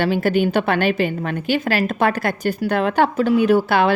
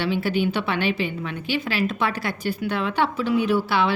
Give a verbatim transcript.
ఇంకా దీంతో పని అయిపోయింది మనకి. ఫ్రంట్ పార్ట్ కట్ చేసిన తర్వాత అప్పుడు మీరు కావాలి